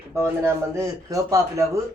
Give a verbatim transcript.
இப்போ வந்து நான் வந்து கேப்பா பிளவு